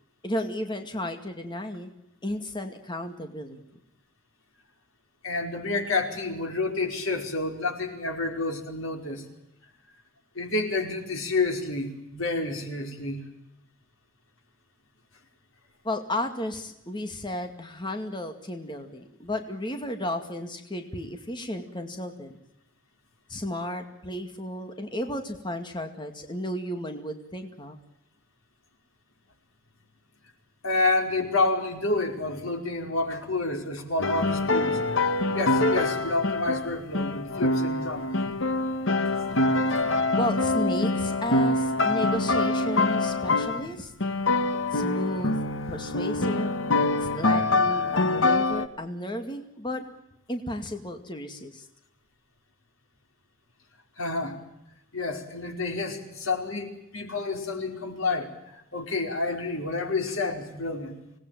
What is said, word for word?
Don't even try to deny it. Instant accountability. And the Meerkat team would rotate shifts so nothing ever goes unnoticed. They take their duty seriously, very seriously. While otters, we said, handle team building, but river dolphins could be efficient consultants, smart, playful, and able to find shortcuts no human would think of. And they probably do it while floating in water coolers or small office rooms. Yes, yes, we optimize workflow with flips and drums. While snakes as negotiation specialists, smooth, persuasive, slightly unnerv- unnerving, but impossible to resist. Haha. Yes, and if they hiss suddenly, people instantly comply. Okay, I agree. Whatever is said is brilliant.